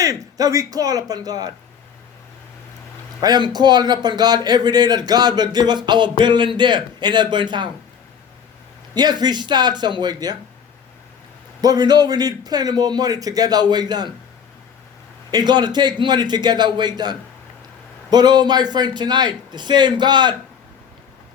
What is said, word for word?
that we call upon God. I am calling upon God every day that God will give us our building there in Elburn Town. Yes, we start some work there, but we know we need plenty more money to get our work done. It's going to take money to get our work done. But oh, my friend, tonight, the same God